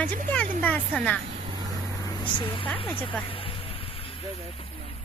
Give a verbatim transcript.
Yabancı mı geldim ben sana? Bir şey yapar mı acaba? Evet.